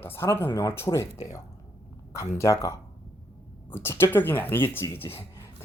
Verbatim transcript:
산업혁명을 초래했대요. 감자가 그 직접적인 게 아니겠지, 그지?